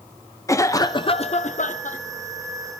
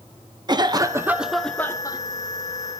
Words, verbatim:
(no speech)